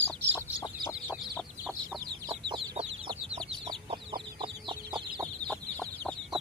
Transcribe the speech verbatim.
(no speech)